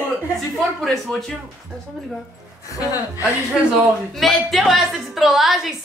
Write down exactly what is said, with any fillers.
Se for por esse motivo, é só me ligar. A gente resolve. Meteu essa de trollagem?